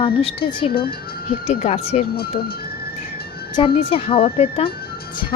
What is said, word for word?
মানুষটা ছিল একটি গাছের মতো, যার নিচে হাওয়া পেতাম,